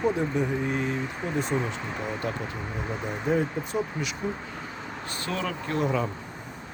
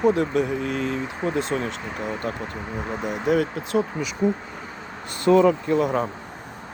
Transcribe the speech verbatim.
І відходи соняшника, отак от він виглядає. дев'ять тисяч п'ятсот в мішку сорок кілограм.